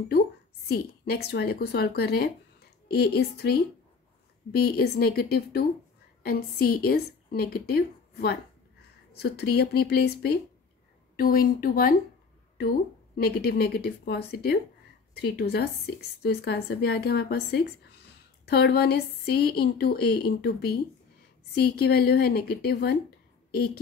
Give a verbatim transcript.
Into सी। Next वाले को solve कर रहे हैं। ए is three, B is negative to and C is negative one. So three अपनी प्लेस पे, two into one two, negative negative positive, three to ज़ा six. तो इसका आंसर भी आ गया हमारे पास six. Third one is C into A into B. सी की value है नेगेटिव वन, ए की